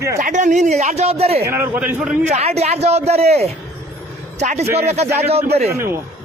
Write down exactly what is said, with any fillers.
ಚಾಟಿ ನೀನ್ ಯಾರ್ ಜವಾಬ್ದಾರಿ? ಚಾಟ್ ಯಾರ್ ಜವಾಬ್ದಾರಿ? ಚಾಟ್ ಇಸ್ಕೊಡ್ಬೇಕಾದ ಯಾರ್ ಜವಾಬ್ದಾರಿ?